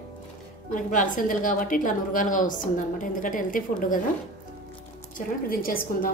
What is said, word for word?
మనకి ఇప్పుడు అలసందలు కాబట్టి ఇట్లా నురగాలుగా వస్తుంది అనమాట, ఎందుకంటే హెల్తీ ఫుడ్ కదా. సరే ఇప్పుడు దించేసుకుందాం.